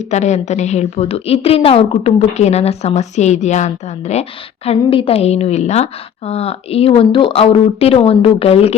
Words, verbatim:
ಇರ್ತಾರೆ ಅಂತಲೇ ಹೇಳ್ಬೋದು. ಇದರಿಂದ ಅವ್ರ ಕುಟುಂಬಕ್ಕೆ ಏನಾನ ಸಮಸ್ಯೆ ಇದೆಯಾ ಅಂತ ಅಂದರೆ ಖಂಡಿತ ಏನೂ ಇಲ್ಲ. ಈ ಒಂದು ಅವರು ಹುಟ್ಟಿರೋ ಒಂದು ಗಳಿಗೆ